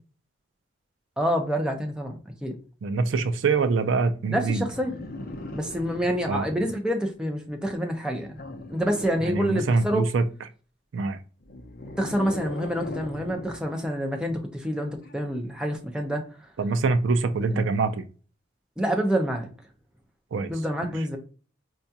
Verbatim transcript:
اه برجع تاني طبعا اكيد. نفس الشخصيه ولا بقى من نفس جديد؟ الشخصيه، بس م- يعني ع- اه. بالنسبه كبيره انت مش مش بتاخد منك حاجه يعني. انت بس يعني ايه كل يعني اللي مثلا بتخسره، فلوسك معاك. تخسر مثلا المهمه لو انت بتعمل مهمه، بتخسر مثلا المكان اللي انت كنت فيه لو انت كنت بتعمل حاجه في المكان ده. طب مثلا فلوسك واللي انت جمعته. لا بيفضل معاك، بيفضل كويس معاك ماشي. بنسبه.